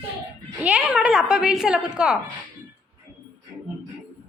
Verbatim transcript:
ಏನು ಮಾಡಲ್ಲ ಅಪ್ಪ ಬೀಳ್ಸಲ್ಲ, ಕುತ್ಕೋ.